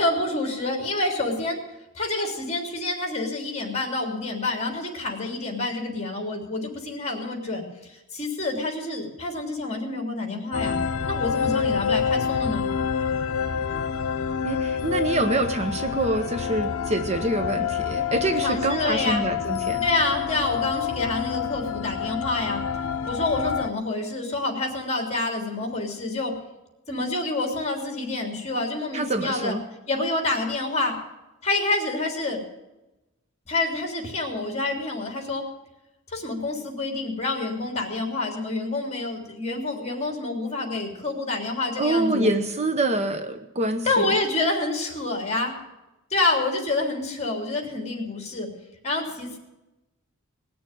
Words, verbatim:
的部署时，因为首先它这个时间区间它写的是一点半到五点半，然后它就卡在一点半这个点了，我我就不信它有那么准。其次，它就是派送之前完全没有给我打电话呀，那我怎么知道你来不来派送的呢？哎，那你有没有尝试过就是解决这个问题？哎，这个是刚发生的今天。对啊，对啊，我刚刚去给他那个客服打电话呀，我说我说怎么回事？说好派送到家的，怎么回事？就怎么就给我送到自提点去了？就莫名其妙的，也不给我打个电话。他一开始他是，他他是骗我，我觉得他是骗我的。他说，这什么公司规定不让员工打电话，什么员工没有员工员工什么无法给客户打电话这个样子。哦，隐私的关系。但我也觉得很扯呀，对啊，我就觉得很扯，我觉得肯定不是。然后其次。